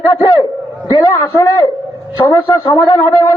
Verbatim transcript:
কাছে গেলে আসলে সমস্যার সমাধান হবে।